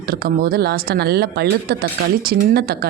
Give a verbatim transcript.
இருக்கும்போது லாஸ்ட்டாக நல்ல பழுத்த தக்காளி, சின்ன தக்காளி